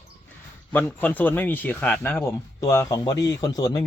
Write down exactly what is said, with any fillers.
บนคอนโซลไม่มีฉีกขาดนะครับผมตัวของบอดี้คอนโซลไม่